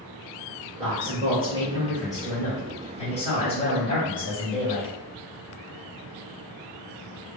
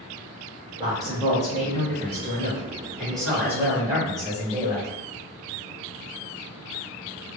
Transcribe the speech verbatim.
Locks and bolts made no difference to Anouk, and he saw as well in darkness as in daylight.